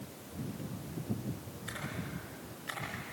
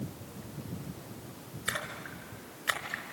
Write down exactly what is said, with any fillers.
(no speech)